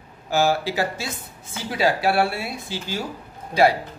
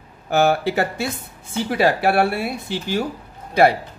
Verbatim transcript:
इकतीस CPU type, क्या डाल देंगे, सीपीयू टाइप।